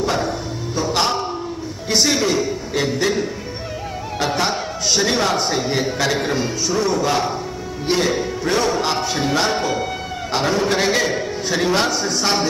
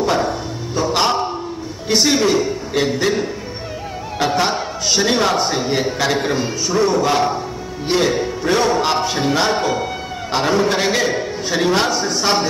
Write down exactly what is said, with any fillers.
पर, तो आप किसी भी एक दिन अर्थात शनिवार से ये कार्यक्रम शुरू होगा। ये प्रयोग आप शनिवार को आरंभ करेंगे। शनिवार से सात